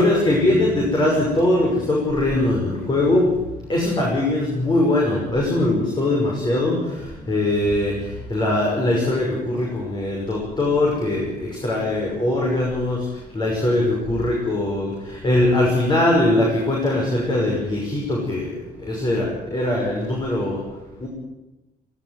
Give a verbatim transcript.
que vienen detrás de todo lo que está ocurriendo en el juego, eso también es muy bueno, eso me gustó demasiado. Eh, la, la historia que ocurre con el doctor que extrae órganos, la historia que ocurre con el, al final, en la que cuentan acerca del viejito que ese era, era el número